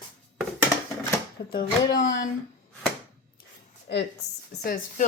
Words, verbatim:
Put the lid on. It's, it says fill